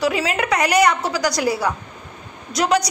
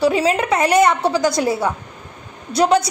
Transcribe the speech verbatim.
तो रिमाइंडर पहले आपको पता चलेगा। जो बच